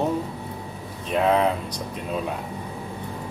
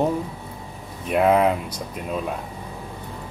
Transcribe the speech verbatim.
Yan, sa tinola.